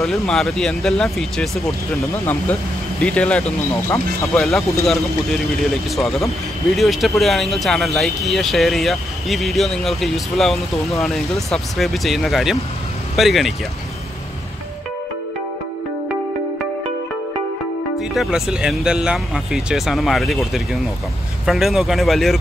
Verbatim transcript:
മാരുതി എന്തെല്ലാം ഫീച്ചേഴ്സ് കൊടുത്തിട്ടുണ്ടെന്ന് നമുക്ക് ഡീറ്റെയിൽ ആയിട്ടൊന്ന് നോക്കാം. അപ്പോൾ എല്ലാ കൂട്ടുകാർക്കും പുതിയൊരു വീഡിയോയിലേക്ക് സ്വാഗതം. വീഡിയോ ഇഷ്ടപ്പെടുകയാണെങ്കിൽ ചാനൽ ലൈക്ക് ചെയ്യുക, ഷെയർ ചെയ്യുക. ഈ വീഡിയോ നിങ്ങൾക്ക് യൂസ്ഫുൾ ആവുമെന്ന് തോന്നുകയാണെങ്കിൽ സബ്സ്ക്രൈബ് ചെയ്യുന്ന കാര്യം പരിഗണിക്കുക. സീറ്റ പ്ലസിൽ എന്തെല്ലാം ഫീച്ചേഴ്സാണ് മാരുതി കൊടുത്തിരിക്കുന്നത് നോക്കാം. ഫ്രണ്ടിൽ നോക്കുകയാണെങ്കിൽ വലിയൊരു